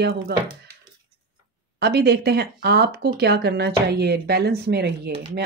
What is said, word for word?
होगा। अभी देखते हैं आपको क्या करना चाहिए। बैलेंस में रहिए। मैं